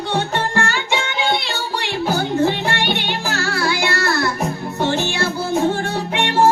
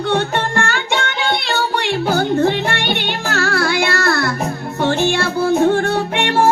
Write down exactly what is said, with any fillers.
কত না জানি ওই বন্ধুর নাই রে মায়া করিয়া বন্ধুর প্রেম